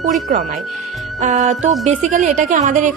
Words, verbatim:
পরিক্রমায়। তো বেসিক্যালি এটাকে আমাদের